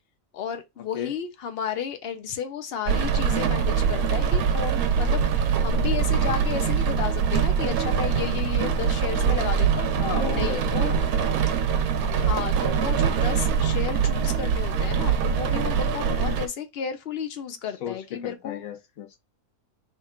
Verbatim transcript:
और ओके। वही हमारे एंड से वो सारी चीज़ें मैनेज करता है कि कौन मतलब हम भी ऐसे जाके ऐसे नहीं बता सकते ना कि अच्छा मैं ये ये ये दस शेयर्स में लगा देता हाँ हूँ, वो नहीं तो वो। हाँ, तो वो जो दस शेयर चूज करने होते हैं ना, तो वो भी वो मेरे को बहुत ऐसे केयरफुली चूज करता है सोच के कि मेरे करता को। है, यस यस।